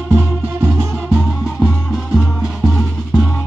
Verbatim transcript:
(no speech)